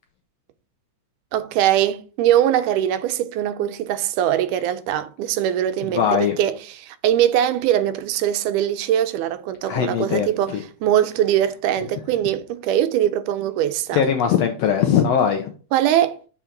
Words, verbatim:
Ok, ne ho una carina, questa è più una curiosità storica in realtà, adesso mi è venuta in mente Vai, perché ai miei tempi la mia professoressa del liceo ce la raccontò come ai una miei cosa tipo tempi. molto divertente, quindi ok, io ti ripropongo Ti è questa. rimasta impressa, vai. Qual è